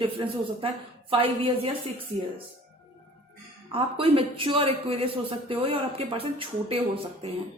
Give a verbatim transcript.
Difference हो सकता है, फाइव ईयर्स या सिक्स ईयर्स। आप कोई मैच्योर एक्वेरियस हो सकते हो और आपके पर्सन छोटे हो सकते हैं।